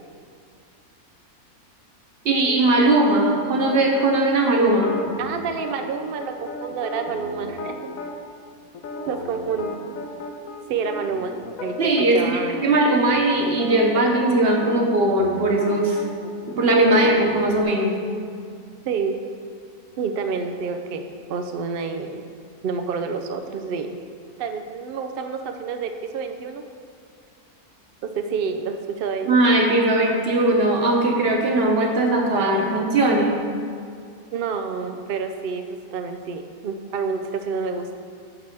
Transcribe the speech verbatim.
Y, y Maluma, conoce, conocen a Maluma. Ándale, Maluma, lo confundo, era Maluma. Los confundo. Sí, era Maluma. El que Sí, es que, es que cantaba. Maluma y, y J Balvin se van como por, por esos, por la misma época más o menos. Sí. Y también digo que Ozuna y no me acuerdo de los otros. Sí. También me gustaron unas canciones de Piso veintiuno. No sé si los has escuchado ahí. Ay, piso veintiuno, aunque creo que no han vuelto a sacar canciones. No, pero sí, pues también sí. Algunas canciones me gustan.